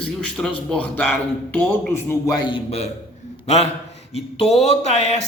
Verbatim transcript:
rios transbordaram todos no Guaíba, né? E toda essa